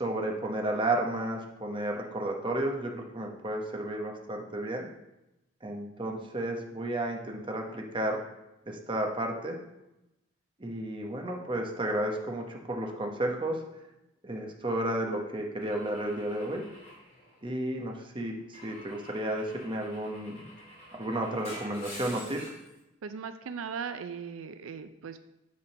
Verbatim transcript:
sobre poner alarmas, poner recordatorios, yo creo que me puede servir bastante bien. Entonces, voy a intentar aplicar esta parte y bueno, pues te agradezco mucho por los consejos. Esto era de lo que quería hablar el día de hoy y no sé si si te gustaría decirme algún alguna otra recomendación o tip. Pues más que nada, eh, eh, pues